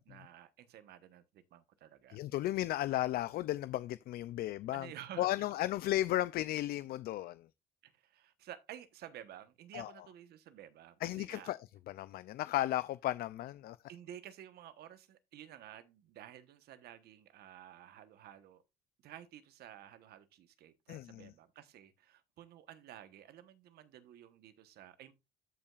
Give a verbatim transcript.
Na ensaymada na natikman ko talaga. 'Yun tuloy may naalala ako dahil nabanggit mo yung Ano bebang. O yun? anong anong flavor ang pinili mo dun? Sa ay sa bebang? Hindi ako Oo. natuloy dun sa bebang Ay hindi kasi ka pa nga ano ba naman 'yan, akala ko pa naman. Hindi kasi yung mga oras na yun na nga dahil dun sa laging, ah, halo-halo kahit dito sa halo-halo cheesecake dahil sa Mm. bebang kasi punuan lagi. Alam mo hindi Mandaluyong dito sa ay